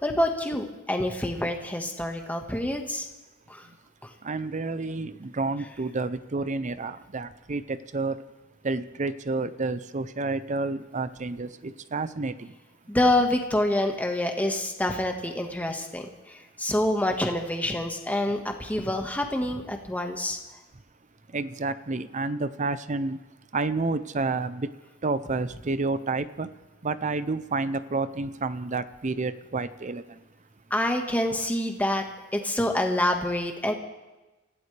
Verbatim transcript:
What about you? Any favorite historical periods? I'm really drawn to the Victorian era, the architecture, the literature, the societal uh, changes. It's fascinating. The Victorian era is definitely interesting. So much innovations and upheaval happening at once. Exactly, and the fashion. I know it's a bit of a stereotype, but I do find the clothing from that period quite elegant. I can see that it's so elaborate and